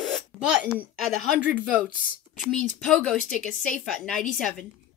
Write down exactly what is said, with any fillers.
button at one hundred votes, which means Pogo Stick is safe at ninety-seven.